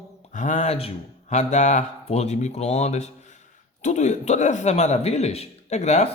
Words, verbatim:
rádio, radar, forno de micro-ondas. Tudo, todas essas maravilhas é graças